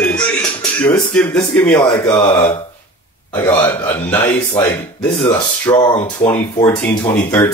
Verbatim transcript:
Yo, this give this give me like a like a, a nice like this is a strong twenty fourteen, twenty thirteen.